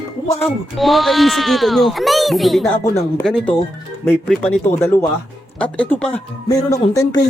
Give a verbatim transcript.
Wow! Mga ka-easy, kita nyo. Amazing! Bumili na ako ng ganito. May free pa nito, dalawa. At ito pa, meron akong ten pesos.